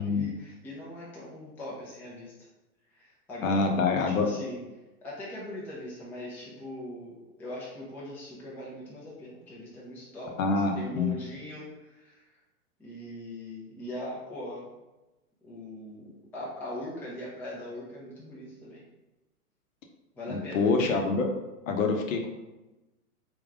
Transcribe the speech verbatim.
E, e não é tão top assim a vista. Ah, Agora, tá. tipo Agora, assim, até que é bonita a vista, mas tipo, eu acho que o Pão de Açúcar vale muito mais a pena, porque a vista é muito top. Você ah, tem um sim. bondinho e, e a, pô, o, a, a Urca ali, a praia da Urca é muito bonita também. Vale a pena. Poxa, agora, agora eu fiquei